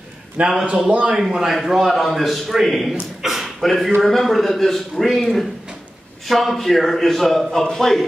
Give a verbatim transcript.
Now it's a line when I draw it on this screen, but if you remember that this green chunk here is a, a plate